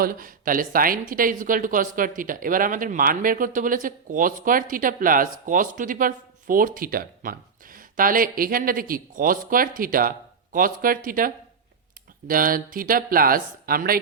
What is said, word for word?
হলো, তাহলে sine theta is equal to cos square theta. এবার আমাদের মান বের করতে বলেছে কস square theta plus cos to the power four থিটার মান। তাহলে এখানটাতে কি কস square theta cos square theta theta plus আমরা